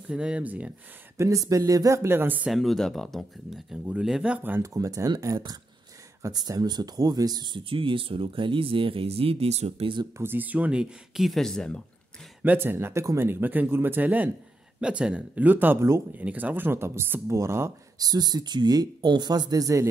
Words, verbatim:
هنايا مزيان. بالنسبه لي فيرب اللي غنستعملو دابا دونك كنقولوا لي فيرب عندكم مثلا اتر غتستعملوا سو تروفي سو سيتويي سو لوكاليزي ريزيدي سو بوزيسيوني. كيفاش زعما مثلا نعطيكم انيك ما كنقول مثلا مثلا لو طابلو يعني كتعرفوا شنو طابلو السبوره سو سيتويي اون فاس دي زيليف